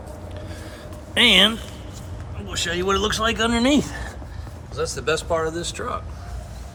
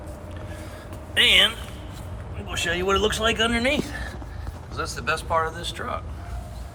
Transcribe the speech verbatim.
And we'll show you what it looks like underneath. That's the best part of this truck.